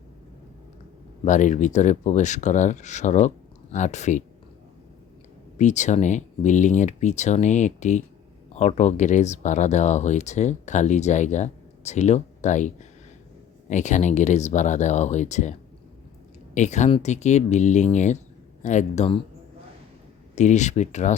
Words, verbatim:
বাড়ির ভিতরে প্রবেশ করার সড়ক আট ফিট। পিছনে বিল্ডিংয়ের পিছনে একটি অটো গ্যারেজ ভাড়া দেওয়া হয়েছে, খালি জায়গা ছিল তাই এখানে গ্যারেজ ভাড়া দেওয়া হয়েছে। এখান থেকে বিল্ডিংয়ের একদম তিরিশ ফিট রাস্তা